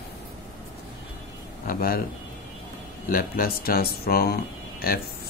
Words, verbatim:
আবার Laplace transform F